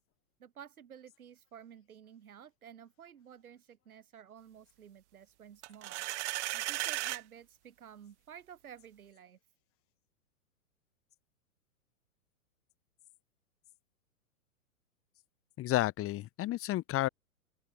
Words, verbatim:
The possibilities for maintaining health and avoid modern sickness are almost limitless when small, repeated habits become part of everyday life. Exactly. And it's encouraging